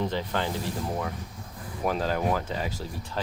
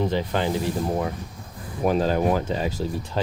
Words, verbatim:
I find to be the more one that I want to actually be tight.